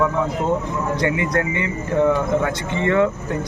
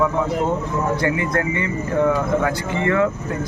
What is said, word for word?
मानतो ज्यांनी ज्यांनी राजकीय